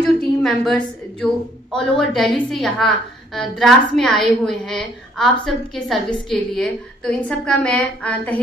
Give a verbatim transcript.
जो team members जो all over Delhi से यहाँ द्रास में आए हुए हैं आप सब के सर्विस के लिए, तो इन सब का मैं तहे